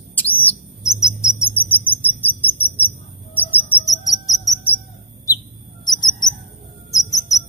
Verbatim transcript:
(no speech)